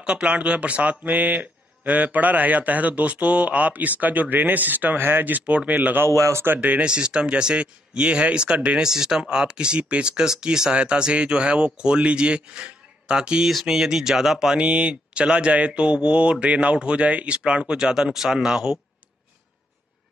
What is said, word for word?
आपका प्लांट जो है बरसात में पड़ा रह जाता है, तो दोस्तों आप इसका जो ड्रेनेज सिस्टम है जिस पॉट में लगा हुआ है उसका ड्रेनेज सिस्टम, जैसे ये है इसका ड्रेनेज सिस्टम, आप किसी पेचकस की सहायता से जो है वो खोल लीजिए, ताकि इसमें यदि ज़्यादा पानी चला जाए तो वो ड्रेन आउट हो जाए, इस प्लांट को ज़्यादा नुकसान ना हो।